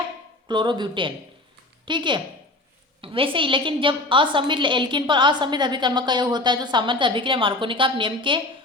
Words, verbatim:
Chlorobutane. ठीक है, वैसे ही लेकिन जब असमित एल्कीन पर असमित अभिकर्मक का योग होता है तो सामान्यतः अभिक्रिया मार्कोनी का नियम के